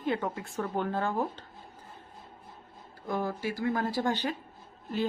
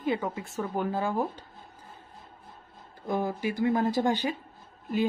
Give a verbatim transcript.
या टॉपिक्सवर बोलणार आहोत. ते तुम्ही मनाच्या भाषेत